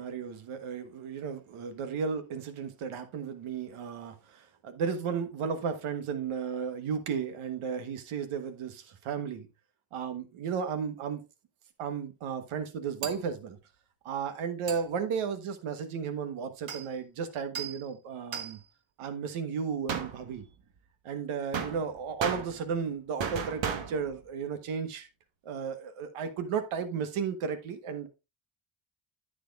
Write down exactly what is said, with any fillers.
scenarios, where, uh, you know, uh, the real incidents that happened with me. Uh, there is one one of my friends in uh, U K, and uh, he stays there with his family. Um, you know, I'm I'm I'm uh, friends with his wife as well. Uh, and uh, one day I was just messaging him on WhatsApp, and I just typed in, you know, um, I'm missing you and Bhabhi. And uh, you know, all of the sudden the autocorrect feature, you know, changed. Uh, I could not type missing correctly, and